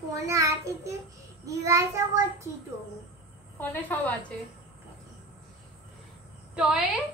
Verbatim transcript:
ফোনে আছে কি ডিভাইসও করছি তো ফোনে সব আছে টয়